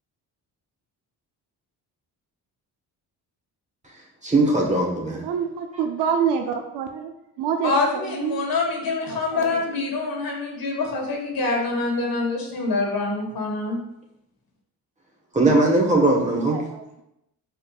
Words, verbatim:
تیم میخواد راه بوده؟ میخواد فوتبال نگاه کنه. آزمین مونا میگه میخوام برم بیرون همینجوری به خاطر که گرداننده نداشتیم داره ران میکنم. خب نه من نمیخوام ران کنم، میخوام